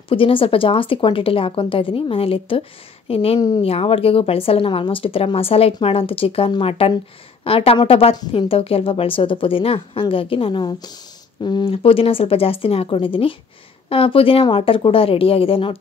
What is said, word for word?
ಪುದೀನ ಸ್ವಲ್ಪ ಜಾಸ್ತಿ ಕ್ವಾಂಟಿಟಿಯಲ್ಲಿ ಹಾಕ್ಕೊತಾ ಇದ್ದೀನಿ, ಮನೇಲಿತ್ತು. ಇನ್ನೇನು ಯಾವ ಅಡುಗೆಗೂ ಬಳಸಲ್ಲ ನಾವು. ಆಲ್ಮೋಸ್ಟ್ ಈ ಥರ ಮಸಾಲೆ ಇಟ್ಟು ಮಾಡೋಂಥ ಚಿಕನ್, ಮಟನ್, ಟೊಮೊಟೊ ಬಾತ್ ಇಂಥವಕ್ಕೆ ಅಲ್ವಾ ಬಳಸೋದು ಪುದೀನ. ಹಾಗಾಗಿ ನಾನು ಪುದೀನ ಸ್ವಲ್ಪ ಜಾಸ್ತಿನೇ ಹಾಕ್ಕೊಂಡಿದ್ದೀನಿ. ಪುದೀನ ವಾಟರ್ ಕೂಡ ರೆಡಿಯಾಗಿದೆ ನೋಡಿ.